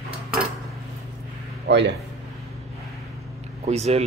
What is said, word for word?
Olha, coisa